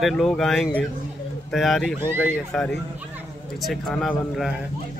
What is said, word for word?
लोग आएंगे, तैयारी हो गई है सारी, पीछे खाना बन रहा है।